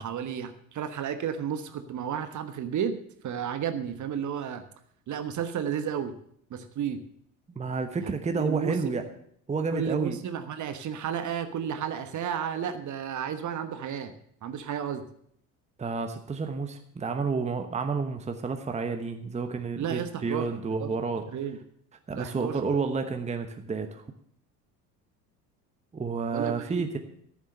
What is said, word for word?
حوالي ثلاث حلقات كده في النص، كنت مع واحد صاحبي في البيت فعجبني، فاهم اللي هو لا مسلسل لذيذ قوي بس طويل. مع الفكره كده هو حلو الموسم يعني، هو جامد كل قوي. موسم حوالي عشرين حلقة، كل حلقة ساعة، لا ده عايز واحد عنده حياة، ما عندوش حياة قصدي. ده ستاشر موسم، ده عملوا عملوا مسلسلات فرعيه ليه زي كان لا يا ديث اسطى حوار بيوند حوار مش وحوارات. طبيعي. لا لا بس هو حوار اوفر مش اول طبيعي. والله كان جامد في بدايته. بقول لك وفي